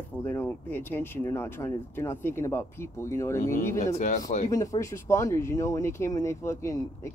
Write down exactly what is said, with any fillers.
They don't pay attention. They're not trying to. They're not thinking about people. You know what mm-hmm, I mean? Even exactly. the even the first responders. You know, when they came and they fucking they